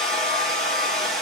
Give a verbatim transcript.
(no speech)